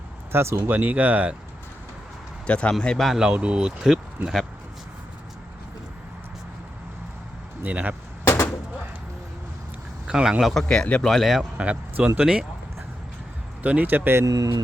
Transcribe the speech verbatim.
ถ้าสูงกว่านี้ก็จะทำให้บ้านเราดูทึบนะครับนี่นะครับข้างหลังเราก็แกะเรียบร้อยแล้วนะครับส่วนตัวนี้ตัวนี้จะเป็น